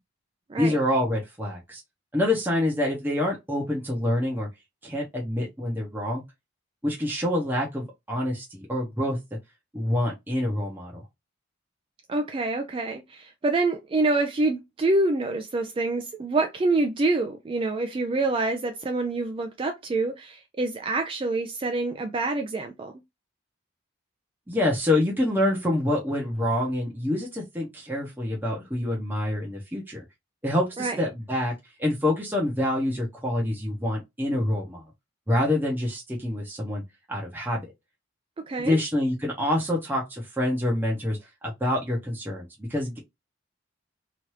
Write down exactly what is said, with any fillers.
These Right. are all red flags. Another sign is that if they aren't open to learning or can't admit when they're wrong, which can show a lack of honesty or growth that we want in a role model. Okay, okay. But then, you know, if you do notice those things, what can you do? You know, if you realize that someone you've looked up to is actually setting a bad example. Yeah, so you can learn from what went wrong and use it to think carefully about who you admire in the future. It helps to Right. step back and focus on values or qualities you want in a role model, rather than just sticking with someone out of habit. Okay. Additionally, you can also talk to friends or mentors about your concerns because g-